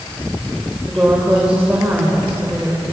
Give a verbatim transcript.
The door closes behind us.